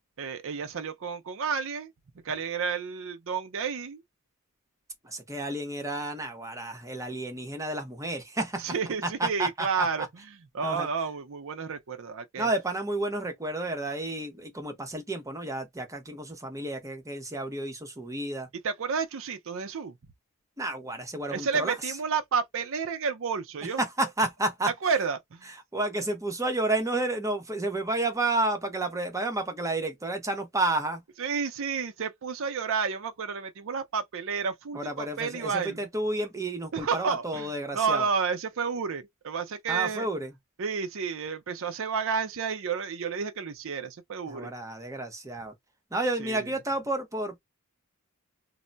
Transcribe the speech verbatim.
eh, ella salió con, con Alien, que Alien era el don de ahí. Pasa que Alien era Naguará, el alienígena de las mujeres. Sí, sí, claro. No, no, muy, muy buenos recuerdos. Okay. No, de pana muy buenos recuerdos, de verdad, y, y como pasa el tiempo, ¿no? Ya, ya cada quien con su familia, ya cada quien se abrió, hizo su vida. ¿Y te acuerdas de Chusito, de Jesús? Nah, guara, ese guaro. Ese le metimos la papelera en el bolso, ¿yo? ¿Te acuerdas? O que se puso a llorar y no, no se fue para allá para, para, que la, para, para que la directora echanos paja. Sí, sí, se puso a llorar, yo me acuerdo, le metimos la papelera, full Ahora, papel ese, y ese fuiste tú y, y nos culparon no, a todos, desgraciado. No, no, ese fue Ure. Lo que pasa es que, ah, fue Ure. Sí, sí, empezó a hacer vagancias y yo, y yo le dije que lo hiciera, ese fue Ure. Ahora, desgraciado. No, yo, sí. Mira que yo estaba por... por